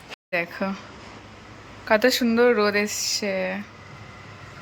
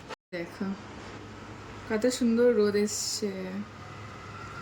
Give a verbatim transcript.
দেখো কত সুন্দর রোদ এসছে।